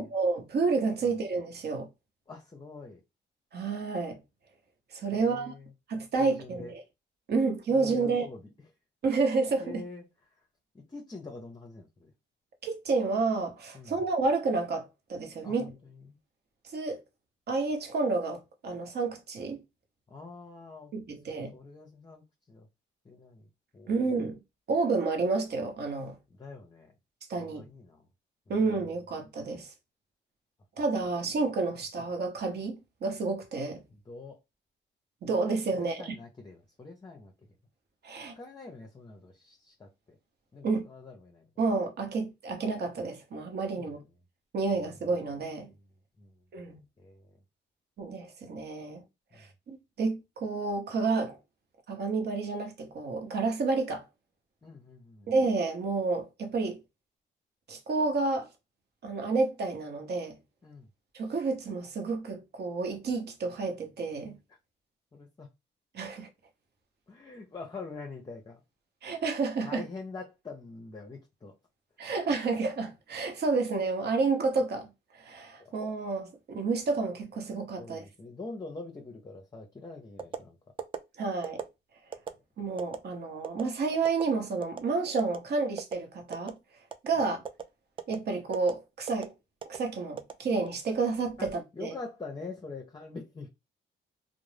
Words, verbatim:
もうプールがついてるんですよ。あ、すごい。はい。それはえ初ー、標体準で。験で。うん、標標準で。準装備。そうね。えー、キッチンとかどんな感じなんですかね。キッチンはうん。そんな悪くなかったですよ。あ、3本当に。つ アイエイチ コンロがあのさん口ああ、ついてて、それが三口だ。え、何おー、うん。オーブンもありましたよ。あの、だよね。ああ、い下に。いな。ううん、よかん。ったです。あ、ただ、シンクの下がカビがすごくて、どどうですよね。それさえなければ、それさえなければ。使えないよね、そうなると、ししたって。でもうん。使わざるを得ないもんね。もう開け、開けなかったです。もうあまりにもそうだよね。匂いがすごいので。うん、うん。うん。えですね。ー、うん。で、こう、かが、鏡張りじゃなくて、こう、ガラス張りか。うん、うん、うん。で、もう、やっぱり気候が、あの、亜熱帯なので、うん。植物もすごくこう、生き生きと生えてて、それさ、わかる、何言いたいか。大変だったんだよね、きっと。なんかそうですね、もうアリンコとか、もう、虫とかも結構すごかったです。そうですね。どんどん伸びてくるからさ、切らなきゃいけないでしょ、なんか。はい。もう、あの、まあ、幸いにもそのマンションを管理してる方が、やっぱりこう、草、草木もきれいにしてくださってたあ、よかんで、ったね、それ、管理。